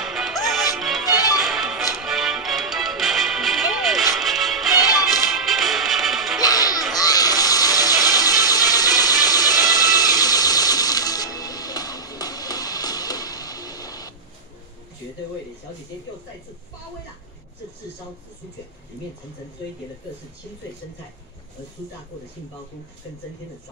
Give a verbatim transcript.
绝对味蕾小姐姐又再次发威了！这炙烧紫薯卷里面层层堆叠了各式清脆生菜，而酥炸过的杏鲍菇更增添了爽。